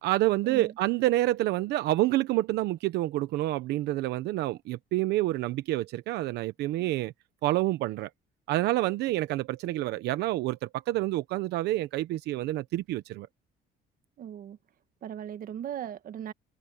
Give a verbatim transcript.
அத வந்து ம். அந்த நேரத்துல வந்து அவங்களுக்கு மட்டும் தான் முக்கியத்துவம் குடுக்கணும் அப்டின்றதுல வந்து நான் எப்பயுமே ஒரு நம்பிக்கைய வச்சிருக்கேன். அத நான் எப்பயுமே ஃபாலோவும் பண்றேன். அதனால வந்து எனக்கு அந்த பிரச்சனைகள் வராது. யாருன்னா ஒருத்தர் பக்கத்துல வந்து உட்கார்ந்துட்டாவே என் கைபேசிய வந்து நான் திருப்பி வச்சுருவேன். ஓ! பரவால்ல. இது ரொம்ப ஒரு ந